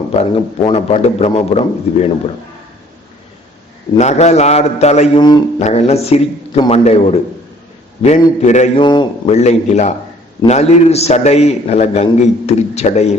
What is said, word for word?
பாருங்க, போன பாட்டு பிரம்மபுரம், இது வேணுபுரம். நகலார் தலையும், நகலாம் சிரிக்கும் மண்டையோடு, வெண் பிறையும் வெள்ளை நிலா, நளிர் சடை, நல்ல கங்கை திருச்சடை,